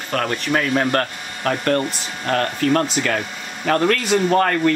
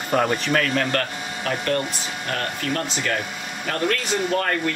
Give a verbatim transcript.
which you may remember I built uh, a few months ago. Now the reason why we